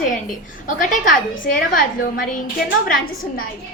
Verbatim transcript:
చేయండి. ఒకటే కాదు, సేరాబాద్లో మరి ఇంకెన్నో బ్రాంచెస్ ఉన్నాయి.